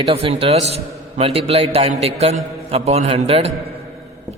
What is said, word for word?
rate of interest multiply time taken upon one hundred